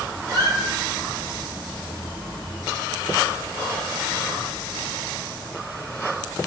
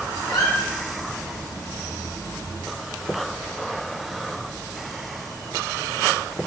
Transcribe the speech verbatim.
(no speech)